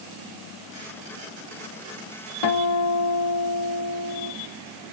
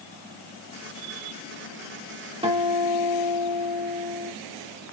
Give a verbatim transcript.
(no speech)